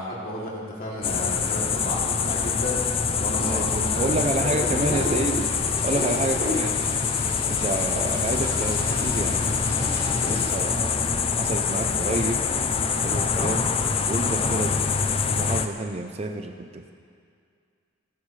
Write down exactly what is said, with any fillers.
بقول لك انت فاهم جدا. بقول لك على حاجه كمان يا سيدي، اقول لك على حاجه كمان. انت انا عايزك تيجي يعني حصلت معاك قريب وانت في محافظه ثانيه مسافر، كنت